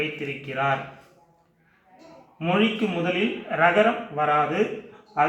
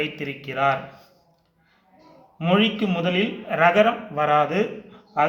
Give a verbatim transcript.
வைத்திருக்கிறார். மொழிக்கு முதலில் ரகரம் வராது.